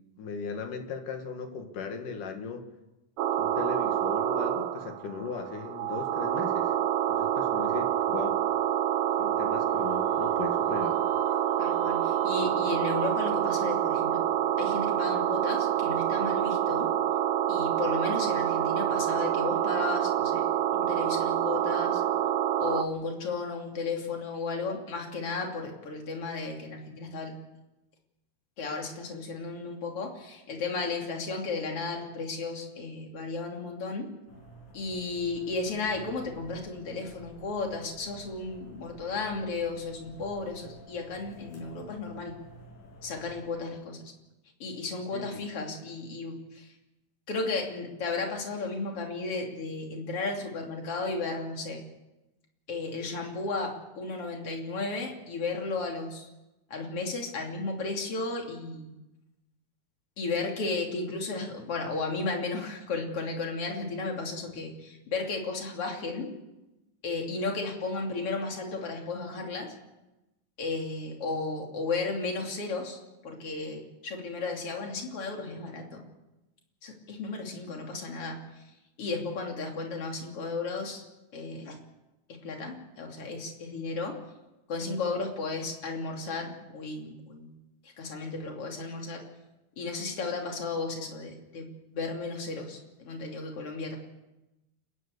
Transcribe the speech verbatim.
medianamente alcanza uno a comprar en el año un televisor o algo, pues aquí uno lo hace en dos, tres meses. Entonces, pues uno dice, wow, son temas que uno lo puede superar. Tal cual. Y, y en Europa lo que pasa es, por ejemplo, hay gente que paga en cuotas, que no está mal visto, y por lo menos en Argentina pasaba de que vos pagabas, no sé, un televisor en cuotas, o un colchón, o un teléfono, o algo, más que nada por, por el tema de que en Argentina estaba, el- que ahora se está solucionando un poco, el tema de la inflación, que de la nada los precios eh, variaban un montón. Y, y decían, ay, ¿cómo te compraste un teléfono en cuotas? ¿Sos un muerto de hambre o sos un pobre? sos-". Y acá en, en Europa es normal sacar en cuotas las cosas. Y, y son cuotas Sí. fijas. Y, y creo que te habrá pasado lo mismo que a mí de, de entrar al supermercado y ver, no sé, eh, el shampoo a uno noventa y nueve y verlo a los, a los meses al mismo precio y, y ver que, que incluso, las- bueno, o a mí al menos con, con la economía argentina me pasó eso, que ver que cosas bajen eh, y no que las pongan primero más alto para después bajarlas, eh, o, o ver menos ceros, porque yo primero decía, bueno, cinco euros es barato, eso es número cinco, no pasa nada. Y después cuando te das cuenta, no, cinco euros eh, es plata, o sea, es, es dinero. Con cinco euros podés almorzar, muy, muy escasamente, pero podés almorzar. Y no sé si te habrá pasado a vos eso de, de ver menos ceros. Tengo entendido que Colombia también.